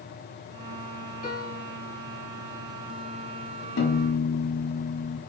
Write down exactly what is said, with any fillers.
(no speech)